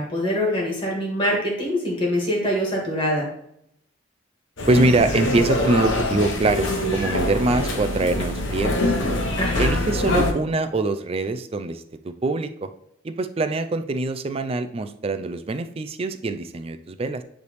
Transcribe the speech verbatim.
poder organizar mi marketing sin que me sienta yo saturada? Pues mira, empieza con un objetivo claro, como vender más o atraer nuevos clientes. Elige solo una o dos redes donde esté tu público y pues planea contenido semanal mostrando los beneficios y el diseño de tus velas.